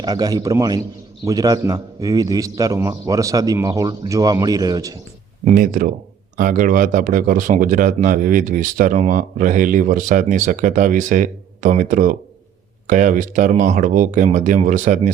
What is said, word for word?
આગાહી પ્રમાણે ગુજરાતના વિવિધ વિસ્તારોમાં વરસાદી માહોલ જોવા મળી રહ્યો છે। મિત્રો, આગળ વાત આપણે કરશું ગુજરાતના વિવિધ વિસ્તારોમાં રહેલી વરસાદની શક્યતા વિશે। તો મિત્રો, કયા વિસ્તારમાં હળવો કે મધ્યમ વરસાદની